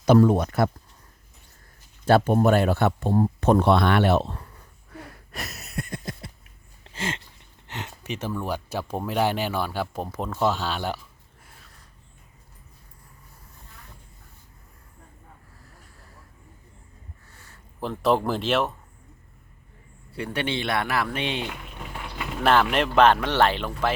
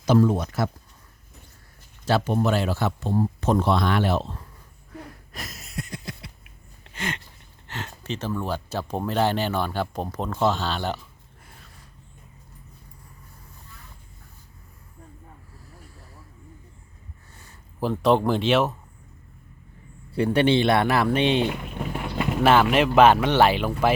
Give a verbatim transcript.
ตำรวจครับจับผมอะไรหรอกครับผมพ้นข้อหาแล้ว พี่ตำรวจจับผมไม่ได้แน่นอนครับผมพ้นข้อหาแล้วฝนตกมือเดียวขึ้นแต่นี่ล่ะน้ำนี่น้ำในบ้านมันไหลลงไป